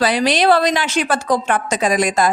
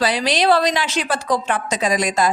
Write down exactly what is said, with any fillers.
स्वयमेव अविनाशी पद को प्राप्त कर लेता है।